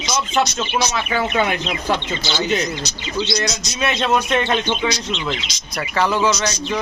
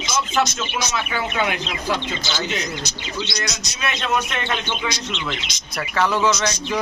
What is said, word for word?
সব সাপচোক, কোনো মাখা মাখা নাই, সব সাপচোক। ওই যে ওই যে এরা ডিমে এসে বসছে, খালি ঠোকরানি শুরু ভাই। আচ্ছা, কালো গররা একজন